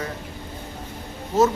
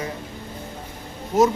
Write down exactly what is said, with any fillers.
four